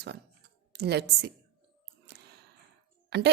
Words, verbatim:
one. Let's see. అంటే